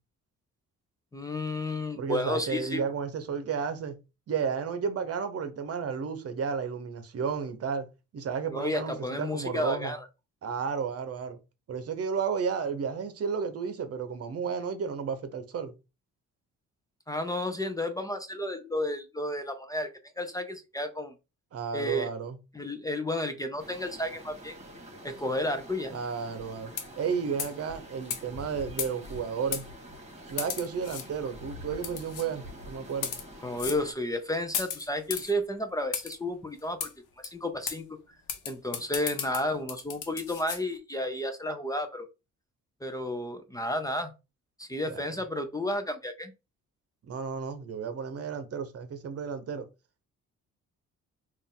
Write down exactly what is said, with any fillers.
Mm, Porque bueno, sabes que sí, de día sí. con este sol que hace, y allá de noche es bacano por el tema de las luces, ya, la iluminación y tal. Y sabes que No, ponen y unas hasta ponen lucecitas como música rojas. bacana. Aro, aro, aro. Por eso es que yo lo hago ya. El viaje sí es lo que tú dices, pero como vamos a de noche no nos va a afectar el sol. Ah, no, no, sí, entonces vamos a hacer lo de, lo de, lo de la moneda. El que tenga el saque se queda con. Aro, eh, aro. el, el- bueno, el que no tenga el saque, más bien, escoger arco y ya. Aro, aro. Ey, ven acá el tema de, de los jugadores. Tú sabes que yo soy delantero. ¿Tú, tú de qué posición juegas? No me acuerdo. No, yo soy defensa, tú sabes que yo soy defensa, pero a veces subo un poquito más porque como es cinco para cinco entonces nada, uno sube un poquito más y, y ahí hace la jugada, pero, pero nada, nada. Sí, defensa, Ya. pero tú vas a cambiar, ¿qué? No, no, no. Yo voy a ponerme delantero. Sabes que siempre delantero.